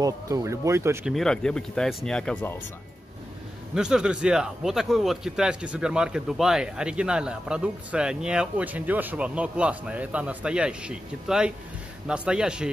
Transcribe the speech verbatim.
Вот в любой точке мира, где бы китаец не оказался. Ну что ж, друзья, вот такой вот китайский супермаркет Дубай. Оригинальная продукция, не очень дешево, но классная. Это настоящий Китай, настоящий